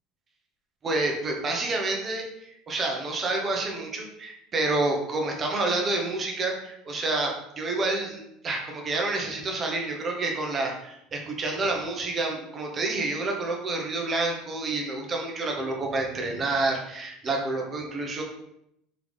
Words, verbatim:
Pues, pues básicamente, o sea, no salgo hace mucho, pero como estamos hablando de música, o sea, yo igual ah, como que ya no necesito salir, yo creo que con la, escuchando la música, como te dije, yo la coloco de ruido blanco y me gusta mucho, la coloco para entrenar, la coloco incluso